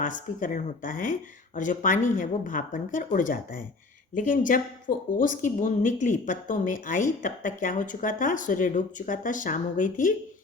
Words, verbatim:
वाष्पीकरण होता है और जो पानी है वो भाप बनकर उड़ जाता है। लेकिन जब वो ओस की बूंद निकली, पत्तों में आई, तब तक क्या हो चुका था, सूर्य डूब चुका था, शाम हो गई थी